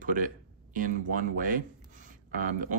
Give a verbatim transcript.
put it in one way. Um, the